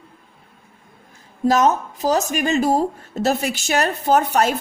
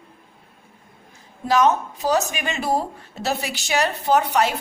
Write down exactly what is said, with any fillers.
Now first we will do the fixture for five